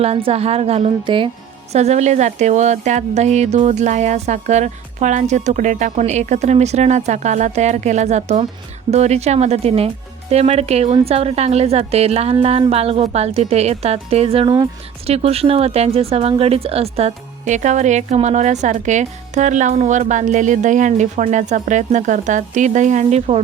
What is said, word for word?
फुलांचा हार घालून ते सजवले जाते व त्यात दही, दूध, लाह्या, साखर, फळांचे तुकडे टाकून एकत्र मिश्रणाचा काला तयार केला जातो. दोरीच्या मदतीने ते मडके उंचावर टांगले जाते. लहान लहान बालगोपाल तिथे येतात. ते जणू श्रीकृष्ण व त्यांचे सवंगडीच असतात. एकावर एक मनोऱ्यासारखे थर लावून वर बांधलेली दहीहंडी फोडण्याचा प्रयत्न करतात. ती दहीहंडी फोड